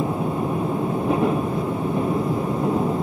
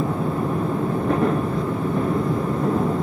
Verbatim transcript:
(no speech)